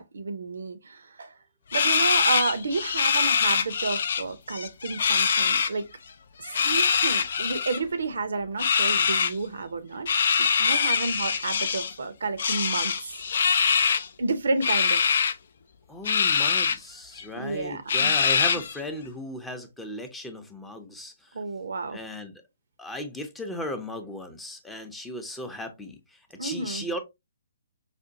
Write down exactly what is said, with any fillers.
even me. But you know, uh, do you have a habit of uh, collecting something like something? Everybody has, and I'm not sure do you have or not. I have an hot habit of uh, collecting mugs, different kind of. Oh, mugs, right? Yeah. Yeah, I have a friend who has a collection of mugs, Oh wow. and I gifted her a mug once, and she was so happy. And she Mm-hmm. she